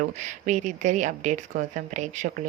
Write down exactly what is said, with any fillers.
వీరిద్దరి అప్డేట్స్ కోసం ప్రేక్షకులు